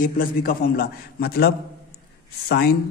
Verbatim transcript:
ए plus B का formula मतलब sign